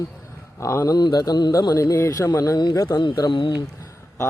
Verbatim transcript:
ఆనందకందమనిమేషమనంగతంత్రం